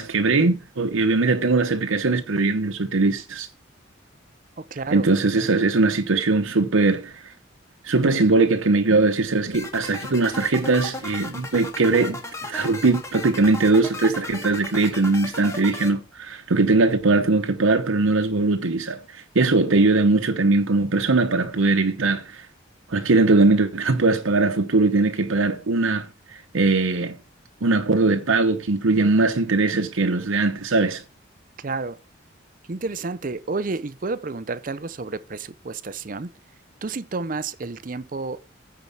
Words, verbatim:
quebré y obviamente tengo las aplicaciones, pero ya no las utilizo. Oh, claro. Entonces esa es una situación súper súper simbólica que me ayudó a decir, ¿sabes qué? Hasta aquí unas tarjetas, eh, quebré, rompí prácticamente dos o tres tarjetas de crédito en un instante. Dije, no, lo que tenga que pagar, tengo que pagar, pero no las vuelvo a utilizar. Y eso te ayuda mucho también como persona para poder evitar cualquier endeudamiento que no puedas pagar a futuro y tener que pagar una, eh, un acuerdo de pago que incluya más intereses que los de antes, ¿sabes? Claro. Qué interesante. Oye, ¿y puedo preguntarte algo sobre presupuestación? ¿Tú sí tomas el tiempo